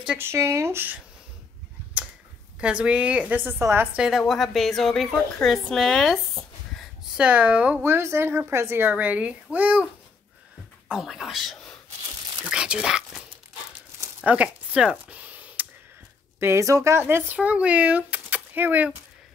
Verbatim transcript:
exchange, because we this is the last day that we'll have Basil before Christmas. So Woo's in her Prezi already. Woo! Oh my gosh, you can't do that. Okay, so Basil got this for Woo. Here, Woo.